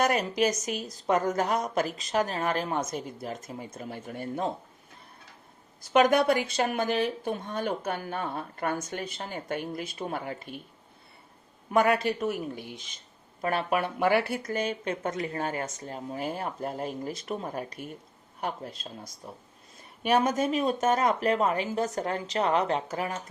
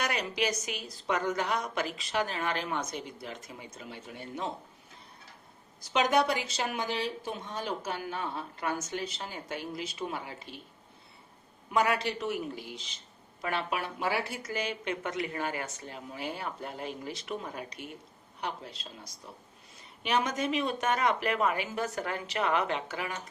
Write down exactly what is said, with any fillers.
M P S C स्पर्धा परीक्षा देणारे माझे विद्यार्थी मित्रमैत्रिणींनो, स्पर्धा परीक्षांमध्ये तुम्हा लोकांना ट्रान्सलेशन येतं English to Marathi, Marathi to English, पण आपण मराठीतले पेपर लिहिणारे असल्यामुळे आपल्याला इंग्लिश टू मराठी हा क्वेश्चन असतो. यामध्ये मी उतारा आपल्या वाळिंब सरांच्या व्याकरणात